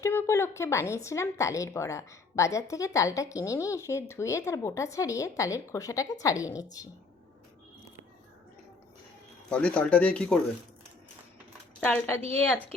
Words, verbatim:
অষ্টমী উপলক্ষে বানিয়েছিলাম তালের বড়া। বাজার থেকে তালটা কিনে নিয়ে এসে ধুয়ে তার বোটা ছাড়িয়ে তালের খোসাটাকে ছাড়িয়ে নিচ্ছি। তাহলে তালটা দিয়ে কি করবে? তালটা দিয়ে আজকে